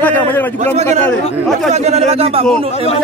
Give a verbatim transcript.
Bagamba maju bagamba